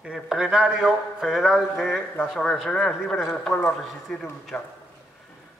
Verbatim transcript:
Eh, plenario Federal de las Organizaciones Libres del Pueblo a Resistir y Luchar.